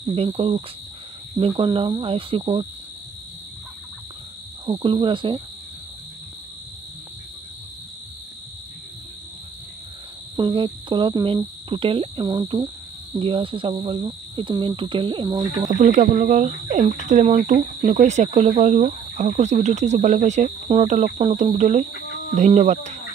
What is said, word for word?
বেংকৰ বেংকৰ নাম, আই এফ চি কোড সকলোবোৰ আছে। আপোনালোকে তলত মেইন টোটেল এমাউণ্টটো দিয়া আছে চাব পাৰিব। এইটো মেইন টোটেল এমাউণ্টটো আপোনালোকে আপোনালোকৰ টোটেল এমাউণ্টটো এনেকৈ চেক কৰিব পাৰিব। আশা কৰিছোঁ ভিডিঅ'টো যদি ভালে পাইছে। পুনৰ এটা লগ পাম নতুন ভিডিঅ'লৈ। ধন্যবাদ।